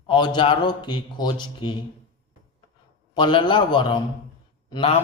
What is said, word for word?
औजारों की खोज की। पललावरम नाम